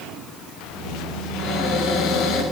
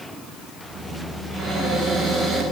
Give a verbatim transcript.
(no speech)